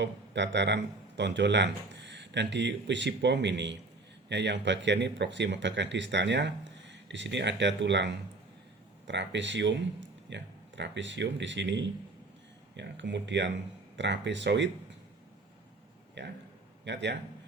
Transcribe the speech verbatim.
dataran tonjolan. Dan di pusipom ini, ya, yang bagian ini proksima, bagian distalnya, di sini ada tulang trapesium, ya, trapesium di sini, ya, kemudian trapezoid, ya, ingat ya,